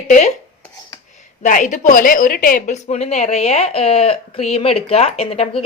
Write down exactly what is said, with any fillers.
ഇതുപോലെ ഒരു table spoon നിറയെ ക്രീം എടുക്കുക. എന്നിട്ട് നമുക്ക്